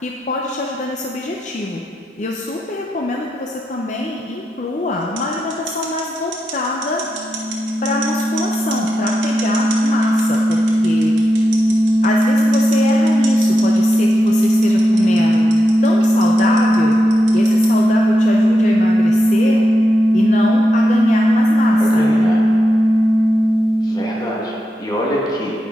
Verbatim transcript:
que pode te ajudar nesse objetivo. Eu super recomendo que você também inclua uma alimentação mais voltada para a musculação, para pegar massa, porque às vezes você erra nisso. Pode ser que você esteja comendo tão saudável e esse saudável te ajude a emagrecer e não a ganhar mais massa. É verdade. E olha que